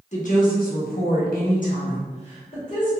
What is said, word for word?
The Josephs were poor at any time, but this